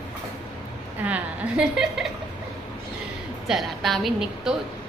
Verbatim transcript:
हां चला आता आम्ही निघतो